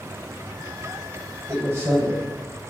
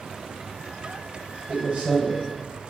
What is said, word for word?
It was Sunday.